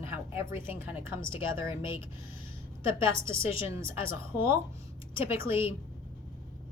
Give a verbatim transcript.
and how everything kind of comes together and make the best decisions as a whole. Typically,